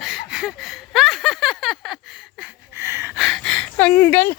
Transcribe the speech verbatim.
Hanggang